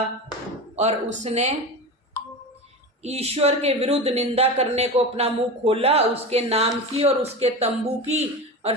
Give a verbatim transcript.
और उसने ईश्वर के विरुद्ध निंदा करने को अपना मुंह खोला, उसके नाम की और उसके तंबू की, और